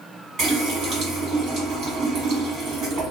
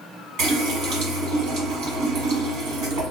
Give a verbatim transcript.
(no speech)